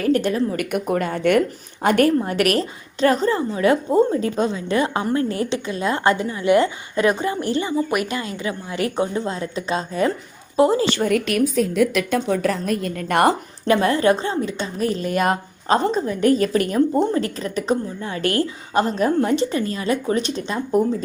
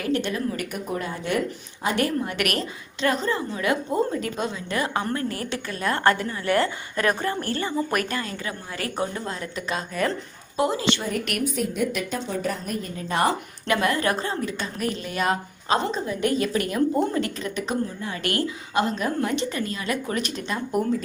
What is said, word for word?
வேண்டுதலை முடிக்கக்கூடாது. அதே மாதிரி ரகுராமோட பூ மிதிப்பை வந்து அம்மன் நேற்றுக்கல, அதனால ரகுராம் இல்லாமல் போயிட்டாங்கிற மாதிரி கொண்டு வரத்துக்காக புவனேஸ்வரி டீம் சேர்ந்து திட்டம் போடுறாங்க. என்னன்னா, நம்ம ரகுராம் இருக்காங்க இல்லையா, அவங்க வந்து எப்படியும் பூ மிதிக்கிறதுக்கு முன்னாடி அவங்க மஞ்சள் தண்ணியால் குளிச்சுட்டு தான் பூ மிதி